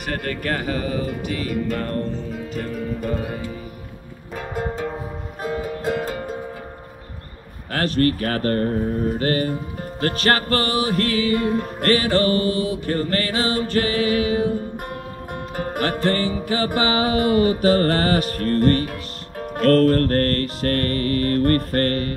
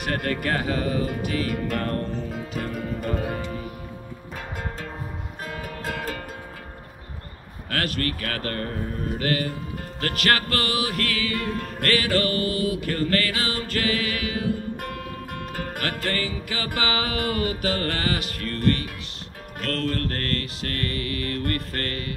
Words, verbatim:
sẽ được cả hợp đi mong thêm bay. As we gathered in the chapel here in Old Kilmainham jail, I think about the last few weeks. Oh, will they say we failed?